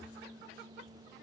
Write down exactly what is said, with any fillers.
(no speech)